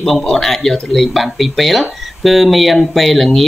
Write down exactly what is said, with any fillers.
bông ổn ạt giờ thật lên bàn pi pê cứ miền pê là nghĩa